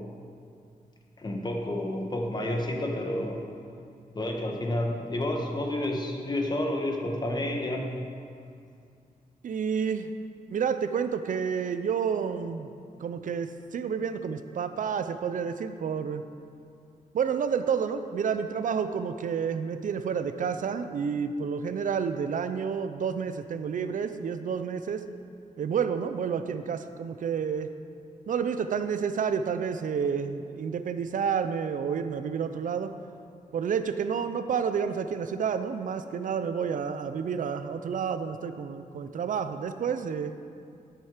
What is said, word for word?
un poco, un poco mayorcito, pero lo he hecho al final. ¿Y vos, vos vives, vives solo, vives con tu familia? Y mira, te cuento que yo como que sigo viviendo con mis papás, se podría decir, por, bueno, no del todo, ¿no? Mira, mi trabajo como que me tiene fuera de casa y por lo general del año, dos meses tengo libres y es dos meses, eh, vuelvo, ¿no? Vuelvo aquí en casa, como que no lo he visto tan necesario tal vez eh, independizarme o irme a vivir a otro lado, por el hecho que no, no paro, digamos, aquí en la ciudad, ¿no? Más que nada me voy a, a vivir a, a otro lado donde estoy con, con el trabajo. Después... Eh,